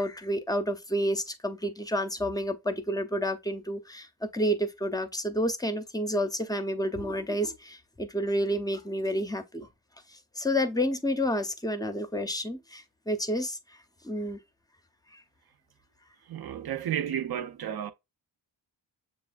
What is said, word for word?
out way out of waste, completely transforming a particular product into a creative product. So those kind of things also, if I'm able to monetize, it will really make me very happy. So that brings me to ask you another question, which is, mm, Uh, definitely, but uh,